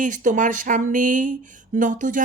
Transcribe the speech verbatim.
তোমার সামনে নত